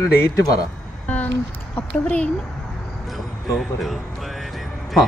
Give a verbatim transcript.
Date പറ. October ഏഴിന്. October